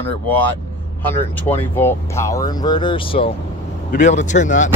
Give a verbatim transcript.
one hundred watt, one hundred twenty volt power inverter, so you'll be able to turn that